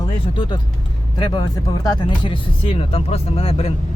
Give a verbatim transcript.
Але ж тут от треба це повертати не через суцільну, там просто мене, блин,